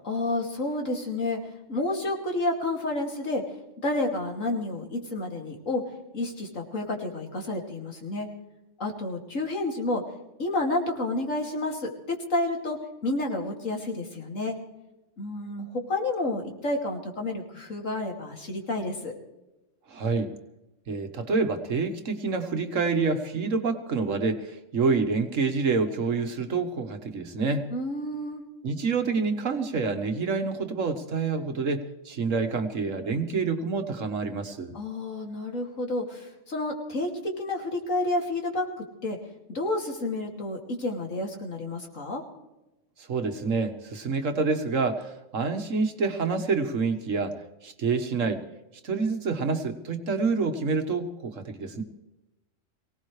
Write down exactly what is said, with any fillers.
ああ、そうですね。申し送りやカンファレンスで誰が何をいつまでにを意識した声かけが活かされていますね。あと、急返事も今何とかお願いしますって伝えるとみんなが動きやすいですよね。うーん、他にも一体感を高める工夫があれば知りたいです。はい。えー例えば定期的な振り返りやフィードバックの場で良い連携事例を共有すると効果的ですね。うーん。日常的に感謝やねぎらいの言葉を伝え合うことで信頼関係や連携力も高まります。ああ、なるほど。その定期的な振り返りやフィードバックってどう進めると意見が出やすくなりますか？そうですね。進め方ですが、安心して話せる雰囲気や否定しない、一人ずつ話すといったルールを決めると効果的です。